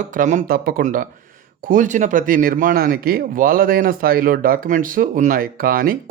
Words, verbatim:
క్రమం తప్పకుండా. కూల్చిన ప్రతి నిర్మాణానికి వాళ్ళదైన స్థాయిలో డాక్యుమెంట్స్ ఉన్నాయి, కానీ